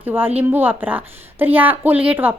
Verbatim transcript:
किंवा लिंबू वापरा, तर या कोलगेट वापरा.